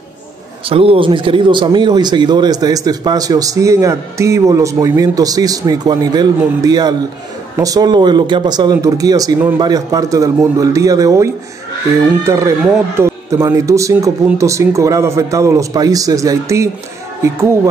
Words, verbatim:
Saludos mis queridos amigos y seguidores de este espacio. Siguen activos los movimientos sísmicos a nivel mundial, no solo en lo que ha pasado en Turquía, sino en varias partes del mundo. El día de hoy, eh, un terremoto de magnitud cinco punto cinco grados ha afectado los países de Haití y Cuba.